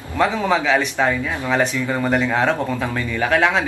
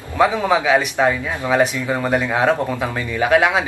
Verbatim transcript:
Umagang umaga alis tayo niyan. Mga alas singko ng madaling araw, papuntang Maynila. Kailangan